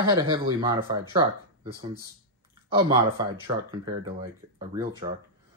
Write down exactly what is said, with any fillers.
I had a heavily modified truck. This one's a modified truck compared to like a real truck.